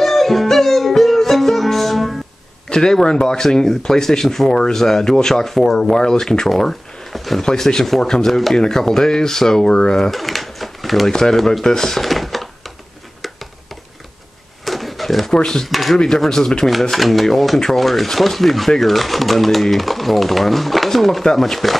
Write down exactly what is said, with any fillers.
Today we're unboxing the PlayStation four's uh, DualShock four wireless controller. Uh, the PlayStation four comes out in a couple days, so we're uh, really excited about this. Okay, of course, there's, there's going to be differences between this and the old controller. It's supposed to be bigger than the old one. It doesn't look that much bigger.